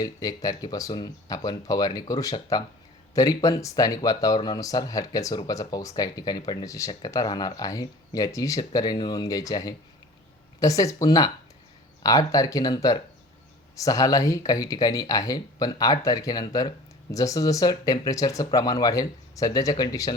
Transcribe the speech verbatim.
एक तारखेपासून आपण फवारणी करू शकता. तरी पण स्थानिक वातावरणानुसार हलक्या स्वरूपाचा पाऊस काही ठिकाणी पडण्याची शक्यता राहणार आहे, याचीही शेतकऱ्यांनी नोंद घ्यायची आहे. तसेच पुन्हा आठ तारखेनंतर सहालाही काही ठिकाणी आहे, पण आठ तारखेनंतर जसं जसं टेम्परेचरचं प्रमाण वाढेल, सध्याच्या कंडिशन